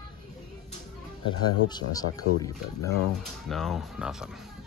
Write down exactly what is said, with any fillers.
Had high hopes when I saw Cody, but no, no, nothing.